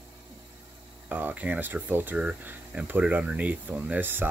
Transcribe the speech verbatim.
uh, canister filter and put it underneath on this side.